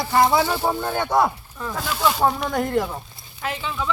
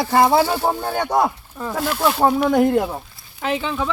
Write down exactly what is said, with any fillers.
ખાવાનો કોમનો રહેતો તને કોઈ કોમનો નહીં રહેતો આ એકમ ખબર